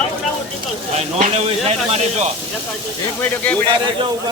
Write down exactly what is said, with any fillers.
નો લેવું સાઈડ મારે જો એક મિનિટ કે